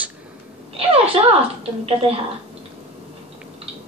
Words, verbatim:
Eihän se haastetta, mikä tehdään.